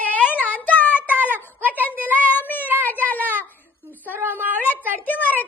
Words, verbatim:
आमच्या हाताला वचन दिलं मी राजाला सर्व मावळे चढतीवर